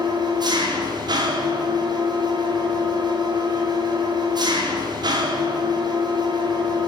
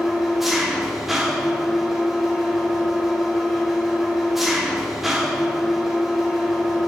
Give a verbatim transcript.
(no speech)